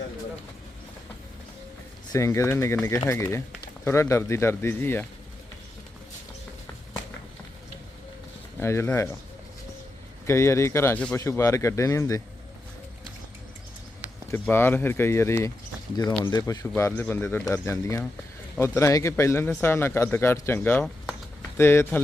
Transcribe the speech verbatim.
ਸਿੰਘ ਇਹਦੇ ਨਿੱਕੇ ਨਿੱਕੇ ਹੈਗੇ ਆ, ਥੋੜਾ ਡਰਦੀ ਡਰਦੀ ਜੀ ਆ। ਇਹ ਜਿਹੜਾ ਹੈ ਕਈ ਵਾਰੀ ਘਰਾਂ 'ਚ ਪਸ਼ੂ ਬਾਹਰ ਕੱਢੇ ਨਹੀਂ ਹੁੰਦੇ, ਤੇ ਬਾਹਰ ਫਿਰ ਕਈ ਵਾਰੀ ਜਦੋਂ ਆਉਂਦੇ ਪਸ਼ੂ ਬਾਹਰਲੇ ਬੰਦੇ ਤੋਂ ਡਰ ਜਾਂਦੀਆਂ। ਉਸ ਤਰ੍ਹਾਂ ਇਹ ਕਿ ਪਹਿਲਾਂ ਦੇ ਹਿਸਾਬ ਨਾਲ ਕੱਦ ਕਾਠ ਚੰਗਾ ਵਾ, ਤੇ ਥੱਲੇ